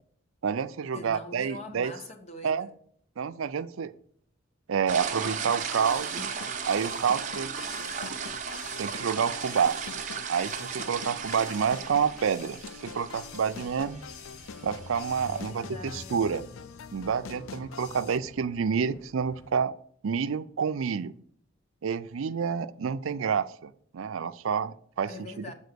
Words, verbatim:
Não adianta você Ele jogar não virou dez uma dez massa É, doida. não, não adianta você é, aproveitar o caldo, aí o caldo você tem que jogar o fubá. Aí se você colocar fubá demais, vai ficar uma pedra. Se você colocar fubá de menos, vai ficar uma. Não vai ter textura. Não dá adianta também colocar dez quilos de milho, que senão vai ficar milho com milho. Ervilha não tem graça, né? Ela só faz É sentido verdade.